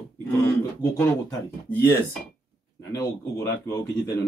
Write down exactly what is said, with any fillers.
Iko go kono go tari. Yes. Na ne o go raki wa o kinyitene